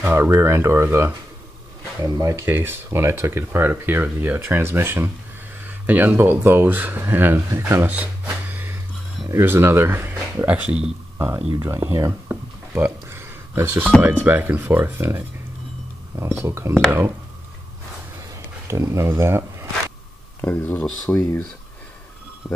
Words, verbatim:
uh, rear end, or the, in my case, when I took it apart up here, the uh, transmission. And you unbolt those, and it kind of, here's another, actually uh, U-joint here, but that just slides back and forth, and it also comes out. Didn't know that. These little sleeves